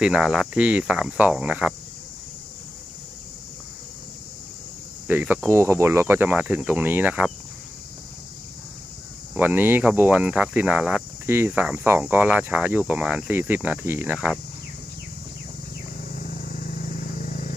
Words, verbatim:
ตินารัตน์ที่สามสองนะครับเดี๋ยวอีกสักครู่ขบวนรถก็จะมาถึงตรงนี้นะครับวันนี้ขบวนทักษิณารัตน์ที่สามสองก็ล่าช้าอยู่ประมาณสี่สิบนาทีนะครับ